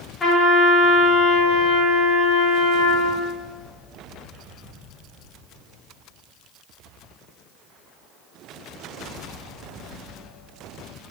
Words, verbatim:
(no speech)